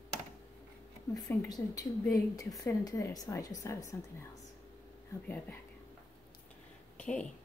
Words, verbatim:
My fingers are too big to fit into there, so I just thought of something else. I'll be right back. Okay,